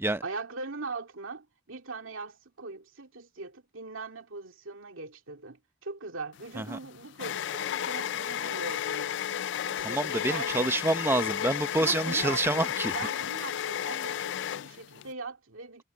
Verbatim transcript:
Ya Ayaklarının altına bir tane yastık koyup sırt üstü yatıp dinlenme pozisyonuna geç dedi. Çok güzel. Vücudun bu pozisyonuna tamam da benim çalışmam lazım. Ben bu pozisyonda çalışamam ki. Bu şekilde yat ve